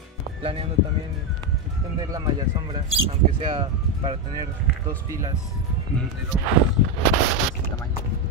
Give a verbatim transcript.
Planeando también tender la malla sombra, aunque sea para tener dos filas de dos de este tamaño.